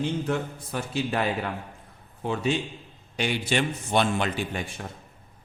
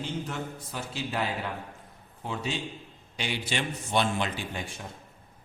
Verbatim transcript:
the circuit diagram for the eight gem one multiplexer.